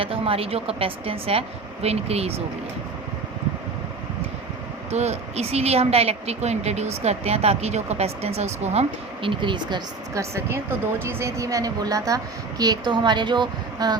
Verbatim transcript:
तो हमारी जो कैपेसिटेंस है वो इंक्रीज़ हो गई है। तो इसीलिए हम डाइलेक्ट्रिक को इंट्रोड्यूस करते हैं ताकि जो कैपेसिटेंस है उसको हम इंक्रीज़ कर कर सकें। तो दो चीज़ें थी, मैंने बोला था कि एक तो हमारे जो